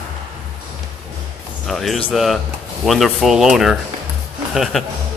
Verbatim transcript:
Oh, here's the wonderful owner.